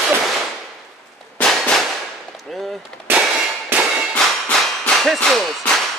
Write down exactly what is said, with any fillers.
Uh, pistols.